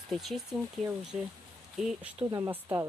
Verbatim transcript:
чистенькие уже. И что нам осталось?